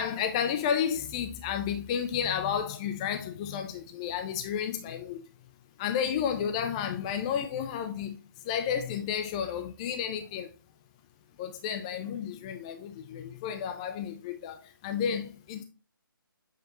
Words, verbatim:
And I can literally sit and be thinking about you trying to do something to me and it ruins my mood. And then you on the other hand might not even have the slightest intention of doing anything. But then my mood is ruined, my mood is ruined. Before you know I'm having a breakdown. And then it